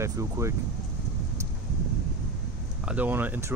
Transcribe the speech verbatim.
Real quick, I don't want to interrupt